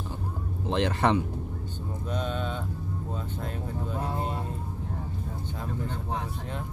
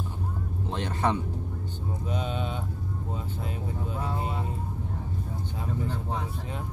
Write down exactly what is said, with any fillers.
Allah yarham. Semoga puasa yang kedua ini sampai seterusnya